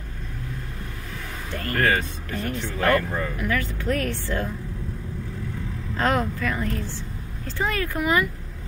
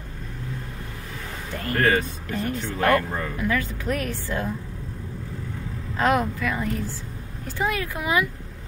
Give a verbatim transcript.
Dang. This is Dang. a two-lane oh, road. And there's the police, so... Oh, apparently he's... He's telling you to come on.